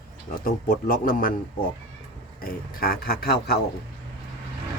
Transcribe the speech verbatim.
เราต้องปลดล็อกน้ำมันออกไอ้ขาขาเข้าขาออก